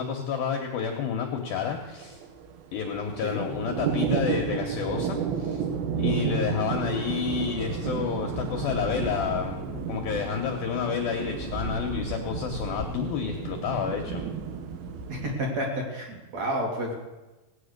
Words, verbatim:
Una cosa toda rara que cogía como una cuchara, y una cuchara no, una tapita de, de gaseosa, y le dejaban ahí esto, esta cosa de la vela, como que dejaban de arder una vela y le echaban algo y esa cosa sonaba duro y explotaba, de hecho. Wow, pues